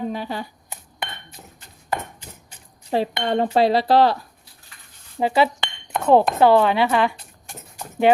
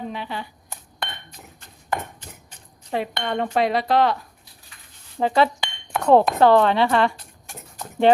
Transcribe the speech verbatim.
นะคะใส่ปลาลงไปแล้วก็แล้วก็โขลกต่อนะคะเดี๋ยว